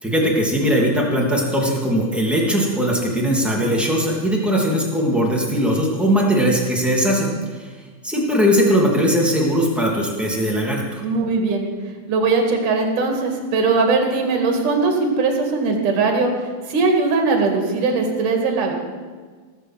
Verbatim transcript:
Fíjate que sí, mira, evita plantas tóxicas como helechos o las que tienen savia lechosa y decoraciones con bordes filosos o materiales que se deshacen. Siempre revisa que los materiales sean seguros para tu especie de lagarto. Muy bien, lo voy a checar entonces. Pero a ver, dime, ¿los fondos impresos en el terrario sí ayudan a reducir el estrés del lagarto?